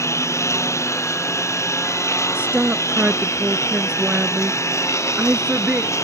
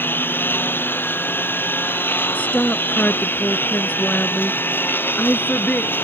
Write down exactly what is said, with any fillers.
Stop, cried the poor prince wildly. I forbid